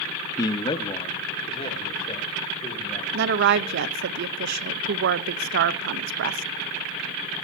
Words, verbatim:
No more. Not arrived yet, said the official, who wore a big star upon his breast.